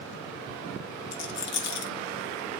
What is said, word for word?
(no speech)